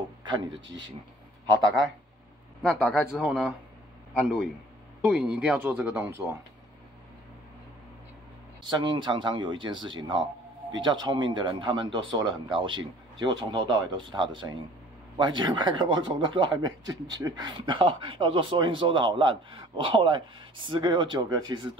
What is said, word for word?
看你的机型。好，打开。那打开之后呢，按录影。录影一定要做这个动作。声音常常有一件事情哈、哦，比较聪明的人他们都说了很高兴，结果从头到尾都是他的声音。外接麦克风从头都还没进去，然后他说收音收的好烂。我后来十个有九个其实